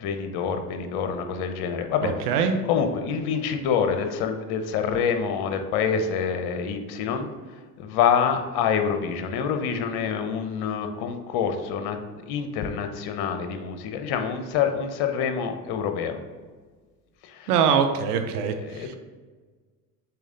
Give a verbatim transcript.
Benidorm, Benidorm, una cosa del genere. Vabbè, Ok. comunque il vincitore del, San- del Sanremo del paese Y va a Eurovision. Eurovision è un concorso na- internazionale di musica, diciamo un, San- un Sanremo europeo. Ah, ok, ok. Eh,